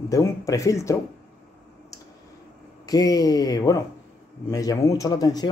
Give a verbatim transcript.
de un prefiltro que, bueno, me llamó mucho la atención